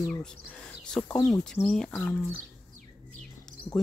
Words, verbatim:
So come with me. I'm going